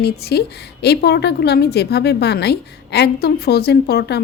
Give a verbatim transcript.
নিচ্ছি। এই পরোটাগুলো আমি যেভাবে বানাই একদম ফ্রোজেন পরোটা